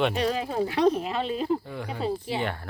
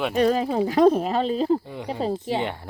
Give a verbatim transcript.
เออเพิ่งทั้งเหี่ยวลืมก็เพิ่งเกี่ย